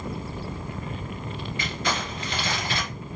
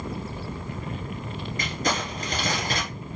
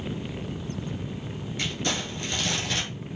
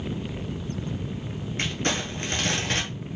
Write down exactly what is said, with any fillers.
(no speech)